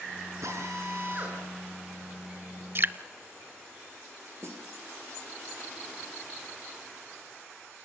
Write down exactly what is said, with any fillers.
(no speech)